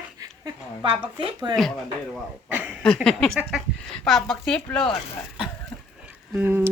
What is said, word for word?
ปลาปักซิบเพิ่นปลาปักซิบโลด